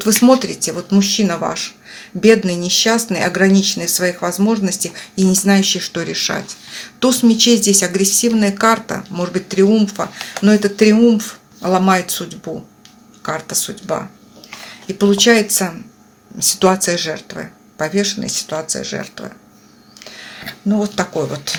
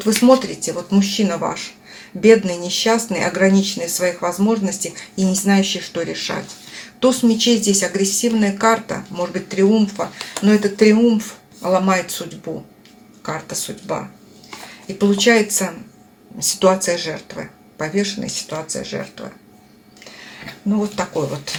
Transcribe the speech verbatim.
Вы смотрите, вот мужчина ваш, бедный, несчастный, ограниченный в своих возможностях и не знающий, что решать. Туз мечей здесь агрессивная карта, может быть, триумфа, но этот триумф ломает судьбу. Карта судьба. И получается ситуация жертвы. Повешенная ситуация жертвы. Ну, вот такой вот